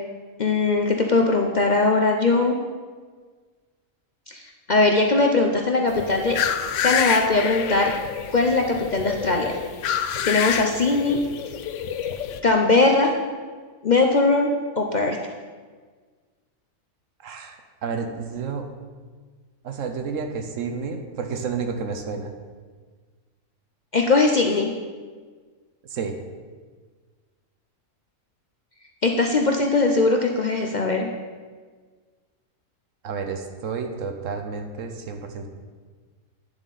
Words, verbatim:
Mm, ¿qué te puedo preguntar ahora yo? A ver, ya que me preguntaste la capital de Canadá, te voy a preguntar cuál es la capital de Australia. Tenemos a Sydney, Canberra, Melbourne o Perth. A ver, yo, o sea, yo diría que Sydney, porque es el único que me suena. Escoge Sydney. Sí, ¿Estás cien por ciento de seguro que escoges esa? A ver. a ver, estoy totalmente cien por ciento.